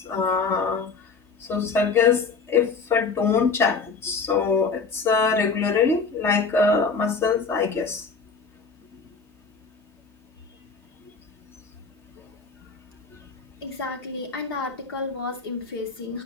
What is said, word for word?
Uh, so circus if I don't challenge, so it's uh, regularly like uh, muscles, I guess. Exactly, and the article was emphasizing